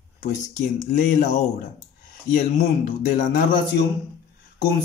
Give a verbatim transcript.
pues quien lee la obra y el mundo de la narración